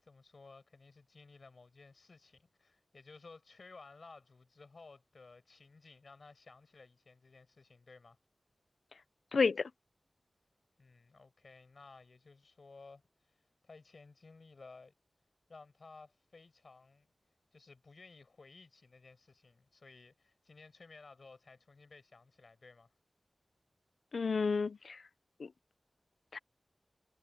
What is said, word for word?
怎么说，肯定是经历了某件事情，也就是说吹完蜡烛之后的情景让他想起了以前这件事情，对吗？对的。嗯 OK， 那也就是说他以前经历了让他非常就是不愿意回忆起那件事情，所以今天吹灭蜡烛后才重新被想起来，对吗？嗯，